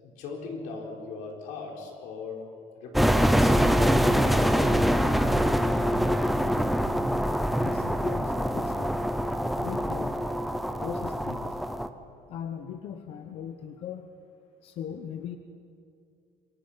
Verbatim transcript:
Jotting down your thoughts or reflecting on them Honestly, I'm a bit of an overthinker, so maybe